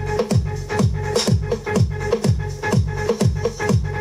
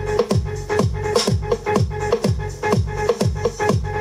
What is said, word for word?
(no speech)